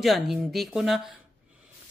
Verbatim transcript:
Diyan, hindi ko na